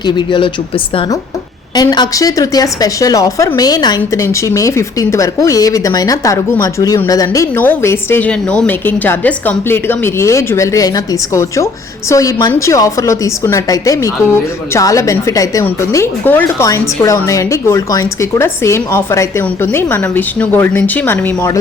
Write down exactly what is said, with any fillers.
ఈ వీడియోలో చూపిస్తాను. And Akshaya Tritiya special offer May ninth నుంచి మే ఫిఫ్టీన్త్ వరకు ఏ విధమైన తరుగు మజూరీ ఉండదండి. No wastage and no making charges. కంప్లీట్గా మీరు ఏ జ్యువెలరీ అయినా తీసుకోవచ్చు. సో ఈ మంచి ఆఫర్లో తీసుకున్నట్టయితే మీకు చాలా బెనిఫిట్ అయితే ఉంటుంది. గోల్డ్ కాయిన్స్ కూడా ఉన్నాయండి. గోల్డ్ కాయిన్స్కి కూడా సేమ్ ఆఫర్ అయితే ఉంటుంది. మనం విష్ణు గోల్డ్ నుంచి మనం ఈ మోడల్